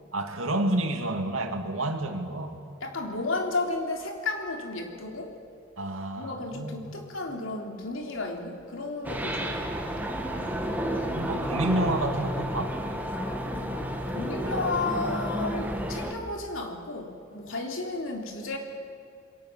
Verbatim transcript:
아 그런 분위기 좋아하는구나. 약간 몽환적인 거. 약간 몽환적인데 색감도 좀 예쁘고 뭔가 아, 그런 좀 독특한 그런 분위기가 있는 그런 것들 좋아해요. 독립영화 같은 것도 봐? 독립영화 챙겨보지는 않고 뭐 관심 있는 주제